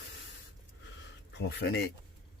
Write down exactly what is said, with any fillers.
Pull off any